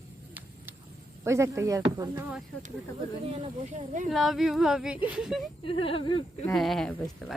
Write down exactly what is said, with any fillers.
ওই যে একটা ইয়ারফোন। লাভ ইউ ভাবি। হ্যাঁ হ্যাঁ বুঝতে পারছি।